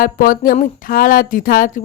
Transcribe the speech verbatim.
তারপর দিয়ে আমি ঠাড়াতি ঠাড়াতি